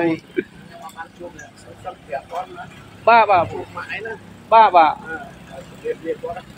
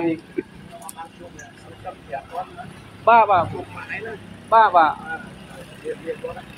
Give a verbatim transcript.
ba ba ba ba